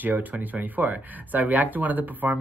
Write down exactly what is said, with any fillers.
Geo twenty twenty-four. So I reacted to one of the performances